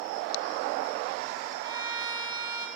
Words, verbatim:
(no speech)